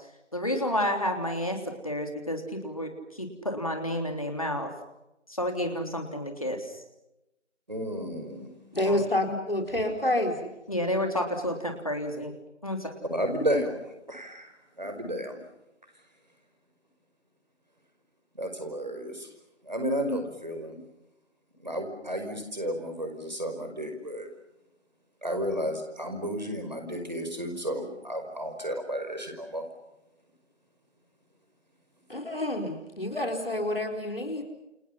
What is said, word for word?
the reason why I have my ass up there is because people were keep putting my name in their mouth. So I gave them something to kiss. Mm. They was talking to a pimp crazy. Yeah, they were talking to a pimp crazy. One second. Well, I'll be down. I'll be down. That's hilarious. I mean, I know the feeling. I, I used to tell motherfuckers to suck my dick, but I realized I'm bougie and my dick is too, so I, I don't tell nobody that shit no more. Mm-mm. You gotta say whatever you need.